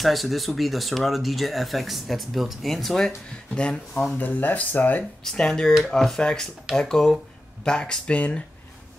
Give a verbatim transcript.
So this will be the Serato D J F X that's built into it. Then on the left side, standard effects, echo, backspin,